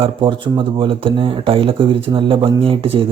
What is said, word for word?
Car പോർച്ചും അതുപോലെ തന്നെ ടൈലൊക്കെ വിരിച്ച് നല്ല ഭംഗിയായിട്ട് ചെയ്തു.